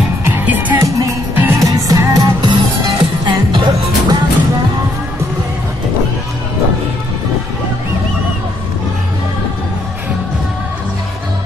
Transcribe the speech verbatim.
You turn me inside and round and round.